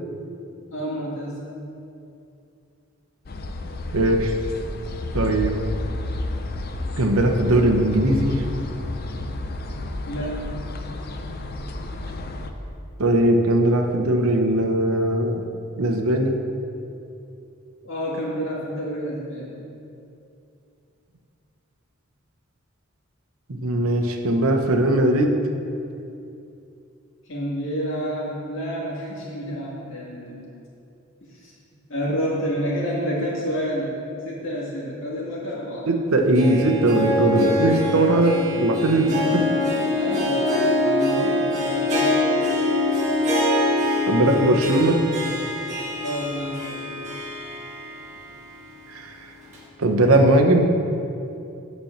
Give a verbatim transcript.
ايش؟ طيب، كان بيلعب في الدوري الانجليزي؟ لا. طيب، كان بيلعب في الدوري ال- الاسباني؟ اه كان بيلعب في الدوري الاسباني. ماشي، كان بيلعب في ريال مدريد؟ كان بيلعب، لا ما كانش بيلعب في ريال مدريد. قربت منها كده، انت كام سؤال؟ ست اسئله، فاضل لك اربعه. ستة ايه؟ ستة انت قلت لي ستة مرة واحدة وبعتذر ستة. ايوه معلوماتك معلوماتك. كان بيلعب في برشلونة؟ اه بيلعب في برشلونه. طب بيلعب مهاجم؟